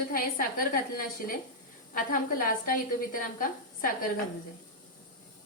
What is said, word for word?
हे साखर घातले नाशिले आता आमका लास्ट इतो भितर आमका साखर घालून जाय।